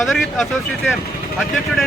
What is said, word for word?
mother youth association అధ్యక్షుడైన